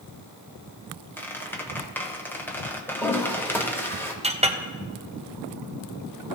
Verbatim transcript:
(no speech)